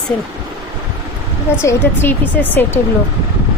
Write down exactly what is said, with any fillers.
ঠিক আছে, এটা থ্রি পিসের সেট এগুলো।